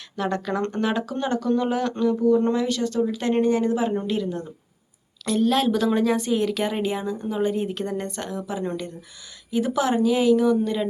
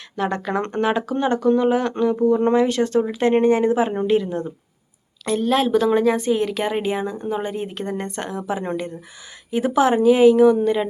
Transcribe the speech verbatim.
നടക്കണം നടക്കും നടക്കും എന്നുള്ള പൂർണ്ണമായ വിശ്വാസത്തോടെ തന്നെയാണ് ഞാനിത് പറഞ്ഞുകൊണ്ടിരുന്നത്. എല്ലാ അത്ഭുതങ്ങളും ഞാൻ സ്വീകരിക്കാൻ റെഡിയാണ് എന്നുള്ള രീതിക്ക് തന്നെ പറഞ്ഞുകൊണ്ടിരുന്നത്. ഇത് പറഞ്ഞു കഴിഞ്ഞ് ഒന്ന് രണ്ട്